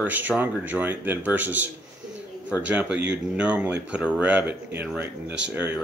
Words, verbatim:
for a stronger joint than versus, for example, you'd normally put a rabbet in right in this area.